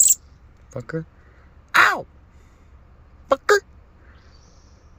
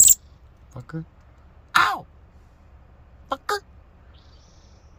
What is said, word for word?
Fucker. Ow! Fucker.